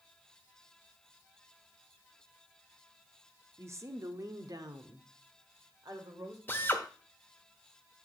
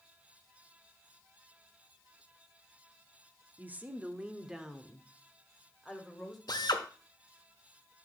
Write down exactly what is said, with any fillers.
You seem to lean down out of the rose.